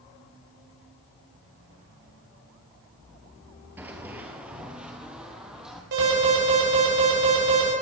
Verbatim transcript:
(no speech)